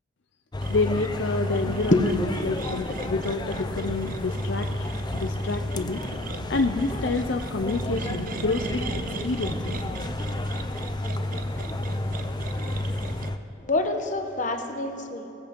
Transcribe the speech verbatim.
They make uh, the environment uh, without becoming distract, distracting. And these styles of communication grows with experience. What also fascinates me